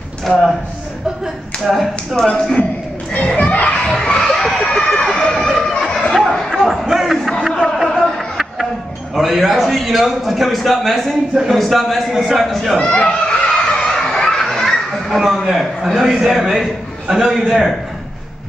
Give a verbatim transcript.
Uh, uh, so, uh, where is it? Alright, you're actually, you know, can we stop messing? Can we stop messing and start the show? What's going on there? I know you're there, mate. I know you're there.